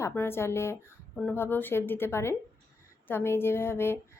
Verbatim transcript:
আপনারা চাইলে অন্যভাবেও শেপ দিতে পারেন। তো আমি যেভাবে